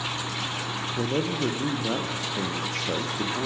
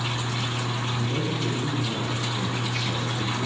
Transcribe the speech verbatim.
Für solche Personen gab es schon Statistiken.